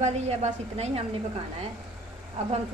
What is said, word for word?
वाली है, बस इतना ही हमने पकाना है। अब हम